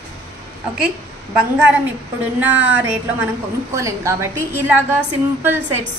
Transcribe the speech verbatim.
okay, బంగారం ఇప్పుడున్న రేట్లో మనం కొనుక్కోలేం కాబట్టి ఇలాగా సింపుల్ సెట్స్